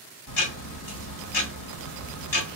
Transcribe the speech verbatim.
(no speech)